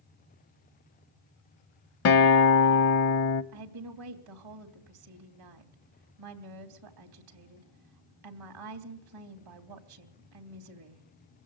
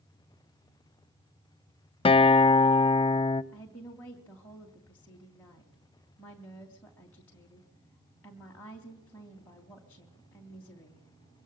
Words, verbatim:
I had been awake the whole of the preceding night. My nerves were agitated, and my eyes inflamed by watching and misery.